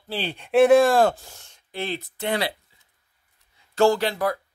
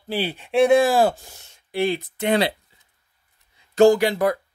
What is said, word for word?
me. And now, eight. Damn it. Go again, Bart.